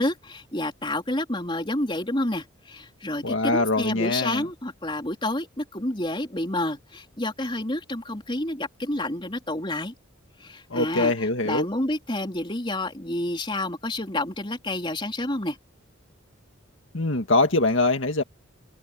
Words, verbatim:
nước và tạo cái lớp mờ mờ giống vậy, đúng hông nè? Rồi cái kính Wow, rồi xe buổi sáng nha. hoặc là buổi tối nó cũng dễ bị mờ, do cái hơi nước trong không khí nó gặp kính lạnh rồi nó tụ lại. OK, À, hiểu, bạn hiểu. muốn biết thêm về lý do vì sao mà có sương động trên lá cây vào sáng sớm hông nè? Ừm, có chứ bạn ơi, nãy giờ